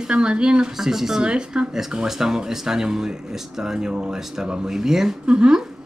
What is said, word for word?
Estamos bien, nos pasó sí, sí, todo sí. esto. Es como estamos, este año, muy, este año estaba muy bien. Uh-huh.